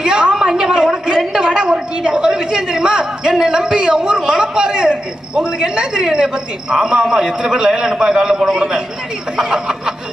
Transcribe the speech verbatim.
ஆமா இங்க வர உனக்கு ரெண்டு வடை ஒரு டீ தான். ஒரு விஷயம் தெரியுமா, என்னை நம்பி ஊர் மணப்பாறையே இருக்கு. உங்களுக்கு என்ன தெரியும் என்னை பத்தி? ஆமா ஆமா எத்தனை பேர் லைன்ல நிப்பாங்க காலைல போன உடனே.